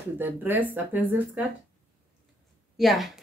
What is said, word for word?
with the dress, a pencil skirt. Yeah,